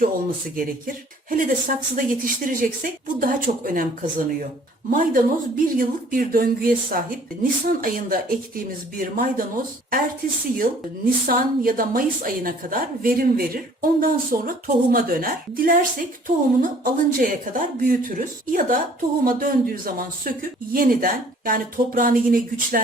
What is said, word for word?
olması gerekir. Hele de saksıda yetiştireceksek bu daha çok önem kazanıyor. Maydanoz bir yıllık bir döngüye sahip. Nisan ayında ektiğimiz bir maydanoz ertesi yıl Nisan ya da Mayıs ayına kadar verim verir. Ondan sonra tohuma döner. Dilersek tohumunu alıncaya kadar büyütürüz ya da tohuma döndüğü zaman söküp yeniden, yani toprağını yine güçlendiririz.